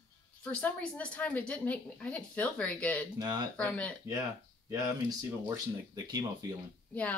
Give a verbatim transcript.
for some reason this time it didn't make me, I didn't feel very good nah, from I, it. Yeah. Yeah, I mean, it's even worse than the, the chemo feeling. Yeah.